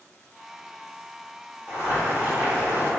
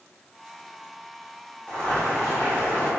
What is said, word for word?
(no speech)